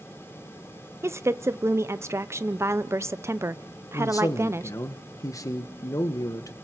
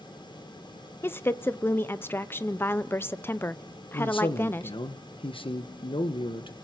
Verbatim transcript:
His fits of gloomy abstraction and violent bursts of temper had alike vanished. You know, he seemed no nearer to